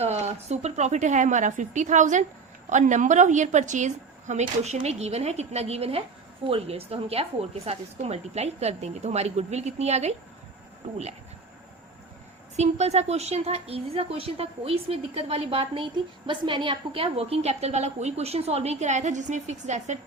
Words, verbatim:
Super profit है हमारा fifty thousand और नंबर ऑफ ईयर परचेज हमें क्वेश्चन में गिवन है, कितना गिवन है, फोर ईयर्स। तो हम क्या फोर के साथ इसको मल्टीप्लाई कर देंगे तो हमारी गुडविल कितनी आ गई, टू लाख। सिंपल सा क्वेश्चन था, इजी सा क्वेश्चन था, कोई इसमें दिक्कत वाली बात नहीं थी। बस मैंने आपको क्या वर्किंग कैपिटल वाला कोई क्वेश्चन सॉल्व नहीं कराया था जिसमें फिक्स्ड एसेट